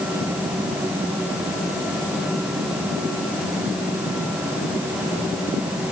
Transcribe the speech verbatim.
(no speech)